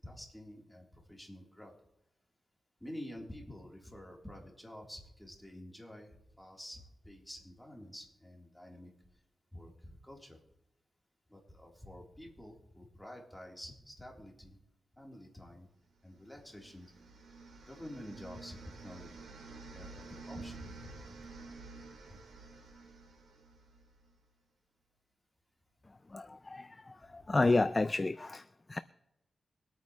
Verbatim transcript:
tasking and professional growth. Many young people prefer private jobs because they enjoy fast paced environments and dynamic work culture. But uh, for people who prioritize stability, family time, and relaxation, government jobs become a better option. Uh, yeah, actually.